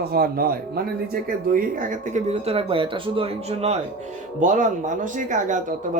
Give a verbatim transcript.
হওয়া নয়, মানে নিজেকে দৈহিক আঘাত থেকে বিরত রাখবা, এটা শুধু অহিংস নয়, বরং মানসিক আঘাত অথবা